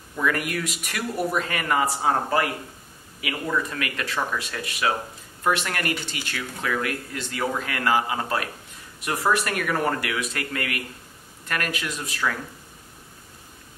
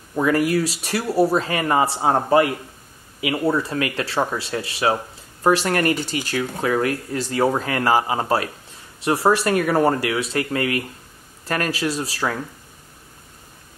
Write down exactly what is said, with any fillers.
We're going to use two overhand knots on a bite in order to make the trucker's hitch. So first thing I need to teach you clearly is the overhand knot on a bite. So the first thing you're going to want to do is take maybe ten inches of string